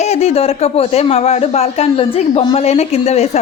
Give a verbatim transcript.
ఏది దొరకపోతే మా వాడు బాల్కనీలోంచి బొమ్మలైనా కింద వేసాడు.